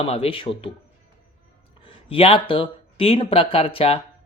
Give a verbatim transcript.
समावेश होतो। यात तीन प्रकारच्या